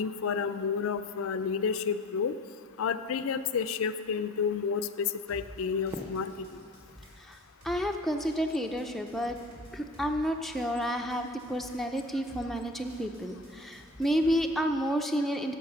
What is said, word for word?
for a more of a leadership role or perhaps a shift into more specific area of marketing? I have considered leadership, but I'm not sure I have the personality for managing people. Maybe a more senior